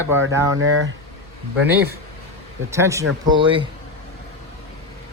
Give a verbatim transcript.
bar down there beneath the tensioner pulley.